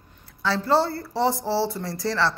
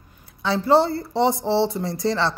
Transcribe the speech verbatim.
I implore us all to maintain our